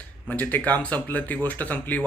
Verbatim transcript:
म्हणजे ते काम संपलं, ती गोष्ट संपली.